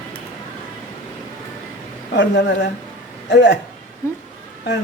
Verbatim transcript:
അവിടെ നിന്നാണല്ല അല്ലേ?